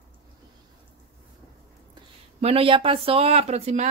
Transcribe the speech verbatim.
Bueno, ya pasó aproximadamente